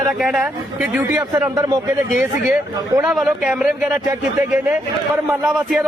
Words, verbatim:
ਦਾ ਕਹਿਣਾ ਹੈ ਕਿ ਡਿਊਟੀ ਅਫਸਰ ਅੰਦਰ ਮੌਕੇ ਤੇ ਗਏ ਸੀਗੇ, ਉਹਨਾਂ ਵੱਲੋਂ ਕੈਮਰੇ ਵਗੈਰਾ ਚੈੱਕ ਕੀਤੇ ਗਏ ਨੇ, ਪਰ ਮਹੱਲਾ ਵਾਸੀਆਂ